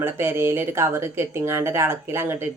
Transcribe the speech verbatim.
നമ്മളെ പെരയിലൊരു കവറ് കെട്ടിങ്ങാണ്ട് ഒരു അളക്കിൽ അങ്ങോട്ട്